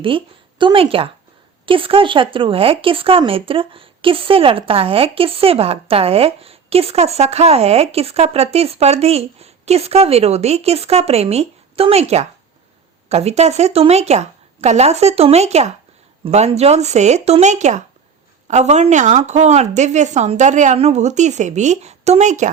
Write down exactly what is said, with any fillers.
भी तुम्हें क्या, किसका शत्रु है, किसका मित्र, किससे लड़ता है, किससे भागता है, किसका सखा है, किसका प्रतिस्पर्धी, किसका विरोधी, किसका प्रेमी, तुम्हें क्या। कविता से तुम्हें क्या, कला से तुम्हें क्या, बनजोन से तुम्हें क्या, अवर्ण्य आंखों और दिव्य सौंदर्य अनुभूति से भी तुम्हें क्या।